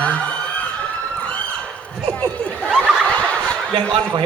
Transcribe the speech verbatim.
เรื่องอ้อนขอ